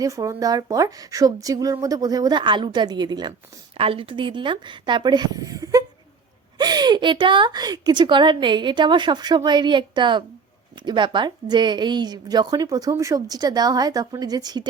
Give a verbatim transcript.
দিয়ে ফোড়ন দেওয়ার পর সবজিগুলোর মধ্যে প্রথমে বোধহয় আলুটা দিয়ে দিলাম আলুটা দিয়ে দিলাম তারপরে এটা কিছু করার নেই, এটা আমার সবসময়েরই একটা ব্যাপার যে এই যখনই প্রথম সবজিটা দেওয়া হয় তখনই যে ছিটে